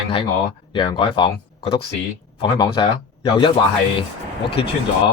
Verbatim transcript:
喺我陽台房個篤屎放喺網上，又一話係我揭穿咗